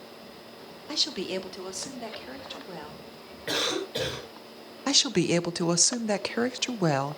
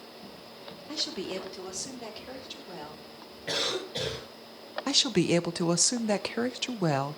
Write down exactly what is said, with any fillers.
I shall be able to assume that character well. I shall be able to assume that character well